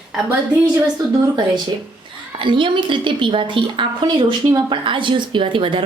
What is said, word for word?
આ બધી જ વસ્તુ દૂર કરે છે. નિયમિત રીતે પીવાથી આંખોની રોશનીમાં પણ આ જ્યુસ પીવાથી વધારો